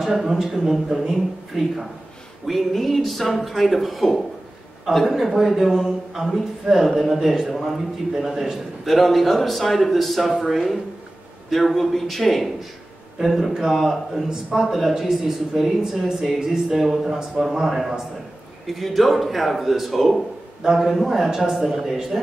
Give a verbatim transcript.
atunci când întâlnim frica. We need some kind of hope. Avem nevoie de un anumit fel de nădejde, un anumit tip de nădejde. That on the other side of this suffering there will be change. Pentru că în spatele acestei suferințe se există o transformare a noastră. If you don't have this hope, dacă nu ai această nădejde,